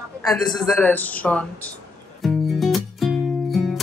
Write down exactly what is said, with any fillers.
And this is the restaurant.